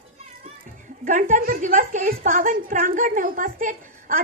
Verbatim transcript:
गणतंत्र दिवस के इस पावन प्रांगण में उपस्थित